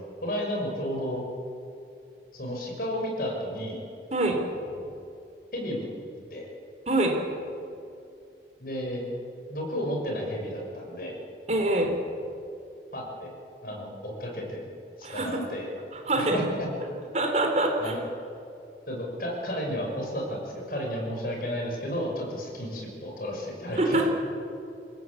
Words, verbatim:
この間もちょうど、その鹿を見た後に、はい。蛇を見て、はい。で、毒を持ってない蛇だったんで、ええ。パッて、あの、追っかけて捕まって、はい。で、ちょっとか彼にはオスだったんですけど、彼には申し訳ないですけど、ちょっとスキンシップを取らせていただいて、